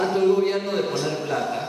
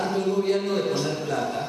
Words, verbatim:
Tanto el gobierno de poner plata